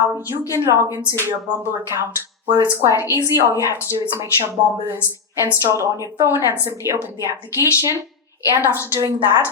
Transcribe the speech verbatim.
how you can log into your Bumble account. Well, it's quite easy. All you have to do is make sure Bumble is installed on your phone and simply open the application. And after doing that,